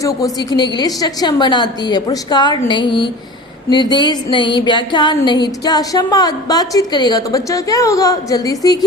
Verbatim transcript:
बच्चों को सीखने के लिए सक्षम बनाती है। पुरस्कार नहीं, निर्देश नहीं, व्याख्यान नहीं, क्या अच्छा बातचीत करेगा तो बच्चा क्या होगा, जल्दी सीखे।